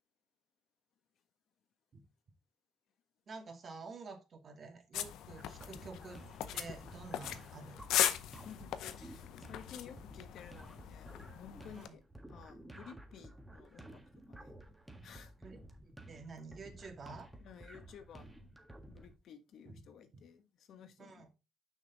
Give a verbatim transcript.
なんかさ、音楽とかでよく聴く曲ってどんなのある？最近よく聴いてるのはね、本当に、まあ、グリッピーの音楽とかね。グリッピーって何？ YouTuber？ うん、YouTuber グリッピーっていう人がいて、その人の、うん